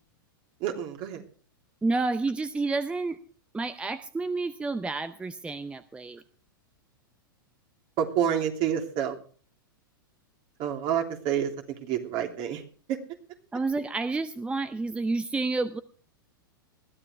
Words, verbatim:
Mm-mm, go ahead. No, he just he doesn't my ex made me feel bad for staying up late. For pouring into yourself. So all I can say is I think you did the right thing. I was like, "I just want" he's like, "You're staying up